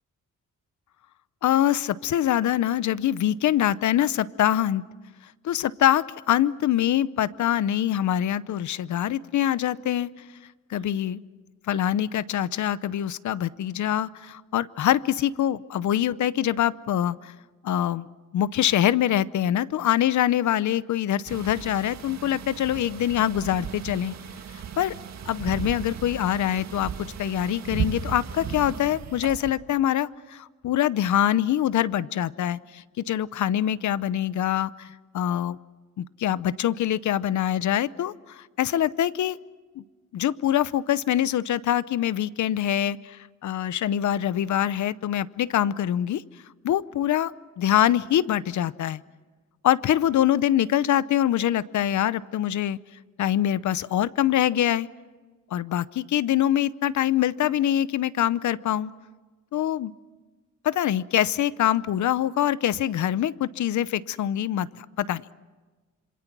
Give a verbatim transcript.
अ, सबसे ज़्यादा ना जब ये वीकेंड आता है ना सप्ताहांत, तो सप्ताह के अंत में पता नहीं हमारे यहाँ तो रिश्तेदार इतने आ जाते हैं। कभी फलाने का चाचा, कभी उसका भतीजा और हर किसी को अब वही होता है कि जब आप अ अ, मुख्य शहर में रहते हैं ना, तो आने-जाने वाले कोई इधर से उधर जा रहा है, तो उनको लगता है चलो एक दिन यहाँ गुज़ारते चलें। पर अब घर में अगर कोई आ रहा है तो आप कुछ तैयारी करेंगे तो आपका क्या होता है मुझे ऐसा लगता है हमारा पूरा ध्यान ही उधर बँट जाता है कि चलो खाने में क्या बनेगा अ, क्या बच्चों के लिए क्या बनाया जाए तो ऐसा लगता है कि जो पूरा फ़ोकस मैंने सोचा था कि मैं वीकेंड है अ, शनिवार रविवार है तो मैं अपने काम करूँगी, वो पूरा ध्यान ही बँट जाता है। और फिर वो दोनों दिन निकल जाते हैं और मुझे लगता है यार अब तो मुझे टाइम मेरे पास और कम रह गया है और बाकी के दिनों में इतना टाइम मिलता भी नहीं है कि मैं काम कर पाऊँ। तो पता नहीं कैसे काम पूरा होगा और कैसे घर में कुछ चीज़ें फिक्स होंगी मत पता नहीं।